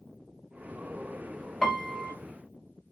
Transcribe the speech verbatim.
(no speech)